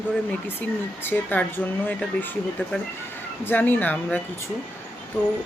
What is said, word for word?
ধরে মেডিসিন নিচ্ছে তার জন্য এটা বেশি হতে পারে, জানি না আমরা কিছু। তো